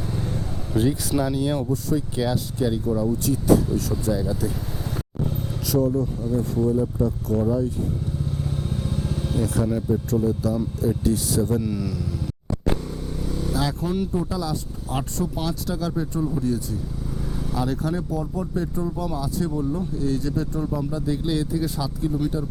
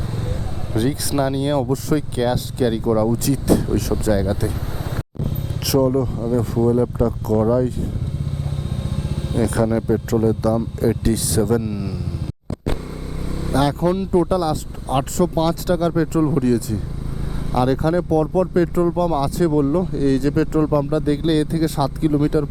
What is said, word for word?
Risk না নিয়ে অবশ্যই ক্যাশ ক্যারি করা উচিত ওই সব জায়গাতে। চলো আগে ফুয়েল অ্যাপটা করাই। এখানে পেট্রোলের দাম এইটি সেভেন, এখন টোটাল আটশো পাঁচ টাকার পেট্রোল ভরিয়েছি। আর এখানে পরপর পেট্রোল পাম্প আছে বললো, এই যে পেট্রোল পাম্পটা দেখলে এ থেকে সাত কিলোমিটার